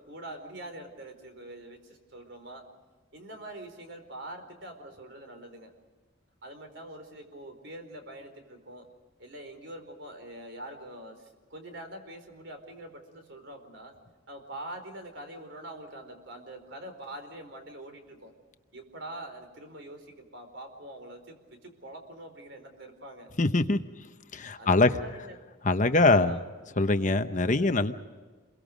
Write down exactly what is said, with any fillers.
கூட முடியாத இடத்த வச்சு வச்சு சொல்றோமா, இந்த மாதிரி விஷயங்கள் பார்த்துட்டு அப்புறம் சொல்றது நல்லதுங்க. அது மட்டும் இல்லாமல் ஒரு சில இப்போ பேருந்துல பயணித்துட்டு இருக்கோம், இல்லை எங்கேயோ ஒரு பக்கம் யாருக்கும் கொஞ்ச நேரம் தான் பேச முடியும் அப்படிங்கிற பட்சத்தில் சொல்றோம் அப்படின்னா, நம்ம பாதியில அந்த கதையை விடுறோம்னா அவங்களுக்கு அந்த அந்த கதை பாதியிலே மண்டையில ஓடிட்டு இருக்கோம். எப்படா அது திரும்ப யோசிக்க பா பார்ப்போம் அவங்கள வச்சு வச்சு பொழக்கணும் அப்படிங்கிற எண்ணத்துல இருப்பாங்க. அந்த அழக் மாதிரி அழகா சொல்றீங்க. நெறைய நல்